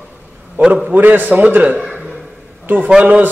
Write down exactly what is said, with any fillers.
और पूरे समुद्र तूफानों